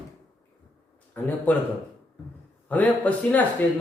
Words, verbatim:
અને પડઘમ. હવે પછીના સ્ટેજમાં